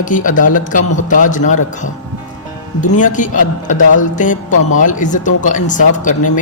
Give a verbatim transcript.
की अदालत का मोहताज ना रखा। दुनिया की अदालतें पामाल इज़्ज़तों का इंसाफ करने में